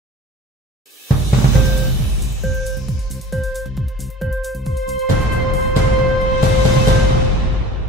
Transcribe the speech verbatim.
(no speech)